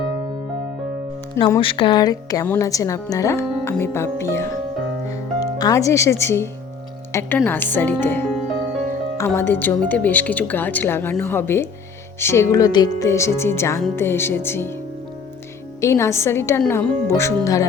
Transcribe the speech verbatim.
নমস্কার, কেমন আছেন আপনারা? আমি পাপিয়া। আজ এসেছি একটা নার্সারিতে। আমাদের জমিতে বেশ কিছু গাছ লাগানো হবে, সেগুলো দেখতে এসেছি, জানতে এসেছি। এই নার্সারিটার নাম বসুন্ধরা